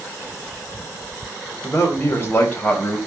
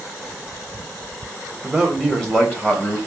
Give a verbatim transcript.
The Mountaineers liked Hot Roof